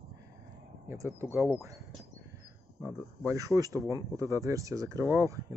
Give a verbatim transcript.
Нет, этот уголок надо большой, чтобы он вот это отверстие закрывал.